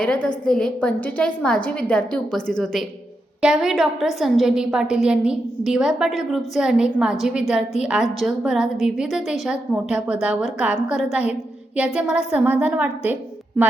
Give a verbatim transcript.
कार्यरत असलेले पंचेचाळीस माजी विद्यार्थी उपस्थित होते। त्यावेळी डॉक्टर संजय डी पाटील यांनी डी वाय पाटील ग्रुपचे अनेक माजी विद्यार्थी आज जगभरात विविध देशात मोठ्या पदावर काम करत आहेत, याचे मला समाधान वाटते।